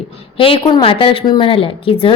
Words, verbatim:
हे ऐकून माता लक्ष्मी म्हणाल्या की जर